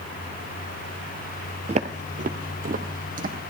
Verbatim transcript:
(no speech)